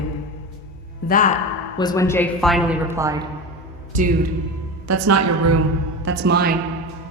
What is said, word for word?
That was when Jay finally replied, "Dude, that's not your room, that's mine."